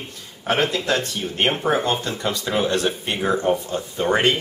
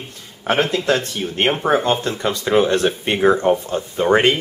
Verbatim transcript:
I don't think that's you. The Emperor often comes through as a figure of authority.